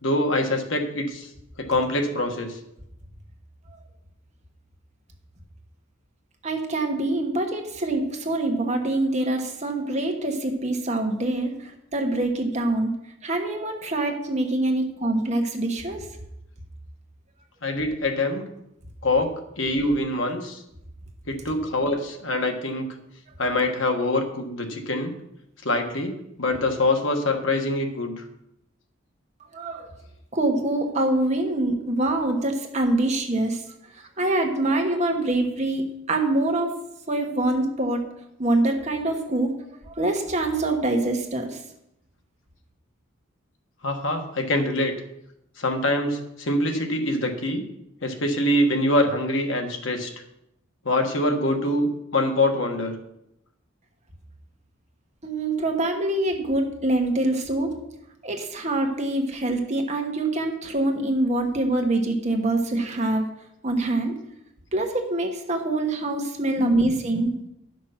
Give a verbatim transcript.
though I suspect it's a complex process. It can be, but it's re- so rewarding. There are some great recipes out there that break it down. Have you ever tried making any complex dishes? I did attempt cock A U in once. It took hours, and I think I might have overcooked the chicken slightly, but the sauce was surprisingly good. Coco Awin, wow, that's ambitious. I admire your bravery. I'm more of a one pot wonder kind of cook, less chance of disasters. Haha, I can relate. Sometimes simplicity is the key, especially when you are hungry and stressed. What's your go to one pot wonder? Mm, probably a good lentil soup. It's hearty, healthy, and you can throw in whatever vegetables you have on hand. Plus, it makes the whole house smell amazing.